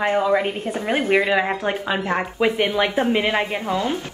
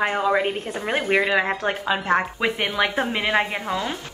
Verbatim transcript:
already because I'm really weird and I have to like unpack within like the minute I get home.